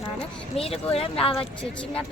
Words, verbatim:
మీరు కూడా రావచ్చు. చిన్న